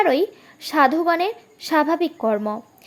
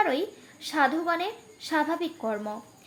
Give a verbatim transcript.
সাধুগণের স্বাভাবিক কর্ম।